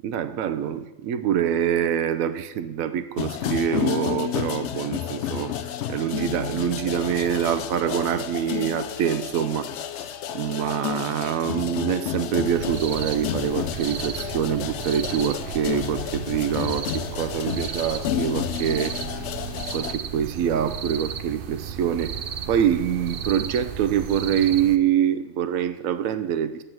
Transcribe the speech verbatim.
Dai, bello. Io pure da, pi- da piccolo scrivevo, però boh, nel senso, è lungi da, lungi da me dal paragonarmi a te, insomma, ma mi è sempre piaciuto magari fare qualche riflessione, buttare giù qualche, qualche friga, qualche cosa, mi piace scrivere qualche, qualche poesia oppure qualche riflessione. Poi il progetto che vorrei, vorrei intraprendere